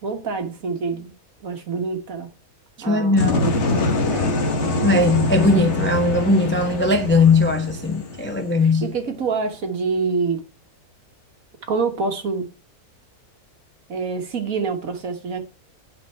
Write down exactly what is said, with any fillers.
vontade, assim, de... Eu acho bonita. Que legal. É, é bonito, é uma língua bonita, é uma língua elegante, eu acho assim, que é E o elegante. que que tu acha de como eu posso eh, seguir, né, o processo, já